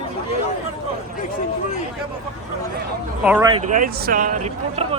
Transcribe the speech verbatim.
alright guys, reporter